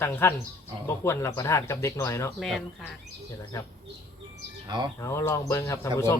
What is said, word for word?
ตั้งครรภ์บ่ควรรับประทานกับเด็กน้อยเนาะแม่นค่ะนี่แหละครับเอาเอาลองเบิ่งครับท่านผู้ชม